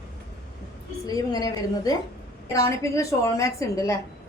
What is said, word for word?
Sleeve ഇങ്ങനെ വരുന്നത്. റാണി പിങ്കിൽ shawl max ഉണ്ട് അല്ലേ.